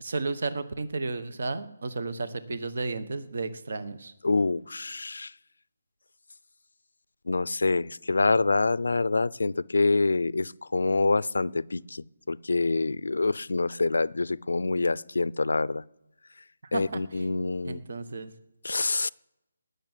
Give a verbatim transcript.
¿Solo usar ropa interior usada o solo usar cepillos de dientes de extraños? Uf, no sé, es que la verdad, la verdad, siento que es como bastante picky, porque, uf, no sé, la- yo soy como muy asquiento, la verdad. Em, Entonces,